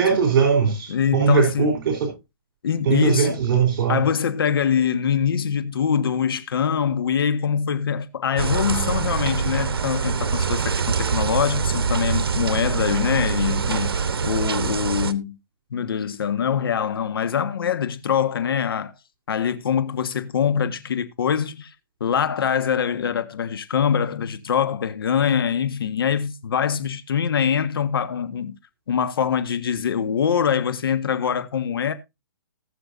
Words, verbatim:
trezentos anos. Como Então, assim, república só tem trezentos isso. anos Aí só. você pega ali no início de tudo o escambo, e aí como foi fe- a evolução realmente, né? Tanto a gente tá falando sobre essa questão tecnológica, sobre também moedas, né? E, e o, o- meu Deus do céu, não é o real, não, mas a moeda de troca, né? A- ali como que você compra, adquire coisas. Lá atrás era, era através de escambo, era através de troca, barganha, enfim. E aí vai substituindo, aí entra um pa- um- um- uma forma de dizer o ouro, aí você entra agora como é.